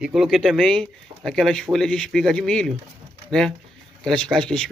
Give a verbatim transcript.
E coloquei também aquelas folhas de espiga de milho, né? Aquelas cascas de